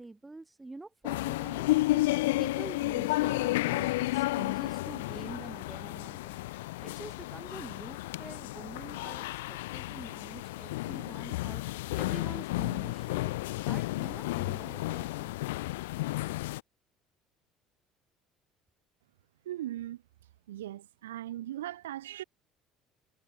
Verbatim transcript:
tables, you know, fall apart. People look for excuses to blame them again and again. It just becomes a loop where women are expected to manage everyone or everyone's emotions. But you know, Hmm. Yes, and you have touched